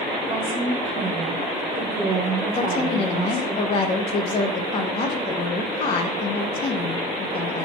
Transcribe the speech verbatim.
Mental ten minute house, the weather to observe the chronological order, high and ten.